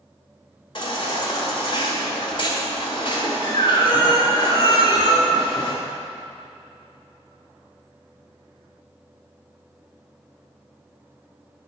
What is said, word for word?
(no speech)